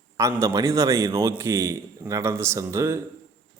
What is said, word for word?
அந்த மனிதரை நோக்கி நடந்து சென்று